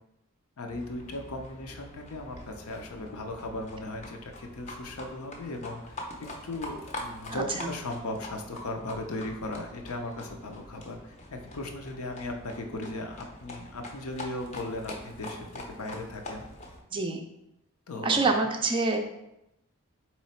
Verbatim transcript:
আর এই দুই টার কম্বিনেশনটাকে আমার কাছে আসলে ভালো খাবার মনে হয় যেটা খেতেও সুস্বাদু হবে এবং একটু উম আচ্ছা। যতটা সম্ভব স্বাস্থ্যকরভাবে তৈরি করা এটা আমার কাছে ভালো খাবার। একই প্রশ্ন যদি আমি আপনাকে করি যে আপনি আপনি যদিও বললেন আপনি দেশের থেকে বাইরে থাকেন জি। তো আসলে আমার কাছে